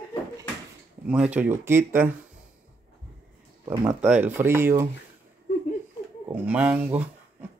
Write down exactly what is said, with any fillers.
Hemos hecho yuquita para matar el frío con mango.